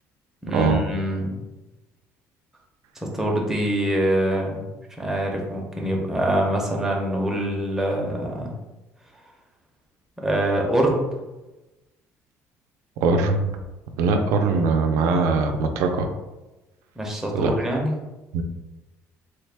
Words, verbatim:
اه. مم، ساتوردي. آه، مش عارف، ممكن يبقى مثلا نقول آه، آه، قرد. قرن. لا، قرن معاه مطرقة. مش لا. ساتور يعني.